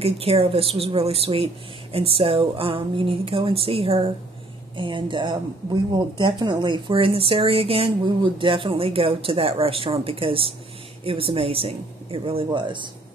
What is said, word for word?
good care of us, was really sweet. And so um, you need to go and see her. And um, we will definitely, if we're in this area again, we will definitely go to that restaurant because it was amazing. It really was.